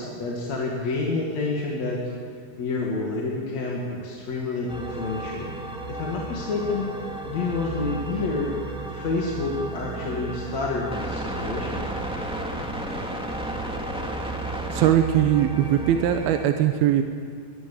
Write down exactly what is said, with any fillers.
that started gaining attention that year old and it became extremely influential. If I'm not mistaken, this was the year Facebook actually started this situation. Sorry, can you repeat that? I, I didn't hear you.